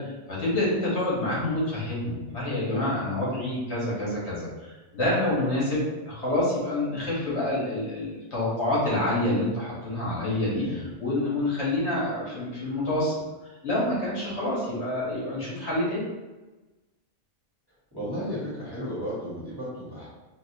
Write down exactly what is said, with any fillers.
فتبدأ إن أنت تقعد معاهم وتفهّمهم، والله يا جماعة أنا وضعي كذا، كذا، كذا، ده لو مناسب خلاص يبقى نخِف بقى ال ال ال التوقعات العالية اللي أنتم حاطينها عليَّ دي، ون ونخلّينا في ال في المتوسط، لو ما كانش خلاص يبقى يبقى نشوف حل تاني. والله هي فكرة حلوة برضه، ودي برضه باح